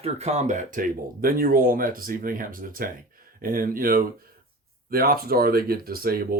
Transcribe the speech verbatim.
after combat table. Then you roll on that to see if anything happens to the tank. And, you know, the options are they get disabled.